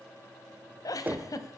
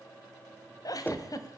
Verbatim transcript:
(no speech)